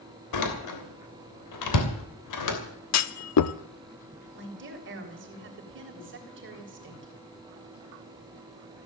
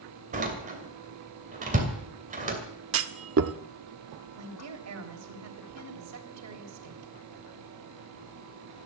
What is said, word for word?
My dear Aramis, you have the pen of the Secretary of State.